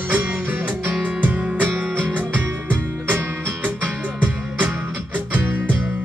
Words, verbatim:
(no speech)